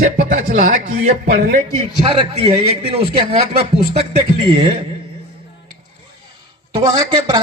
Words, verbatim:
से पता चला कि ये पढ़ने की इच्छा रखती है। एक दिन उसके हाथ में पुस्तक देख लिए तो वहां के